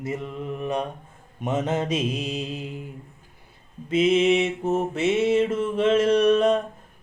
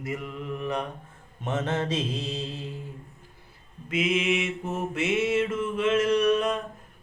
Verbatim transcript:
ದಿಲ್ಲ ಮನದಿ ಬೇಕು ಬೇಡುಗಳಿಲ್ಲ